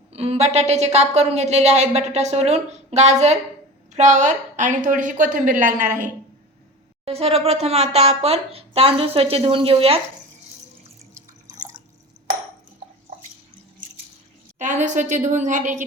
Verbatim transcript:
बटाट्याचे काप करून घेतलेले आहेत, बटाटा सोलून, गाजर, फ्लॉवर आणि थोडीशी कोथिंबीर लागणार आहे. तर सर्वप्रथम आता आपण तांदूळ स्वच्छ धुवून घेऊयात. तांदूळ स्वच्छ धुवून झाले की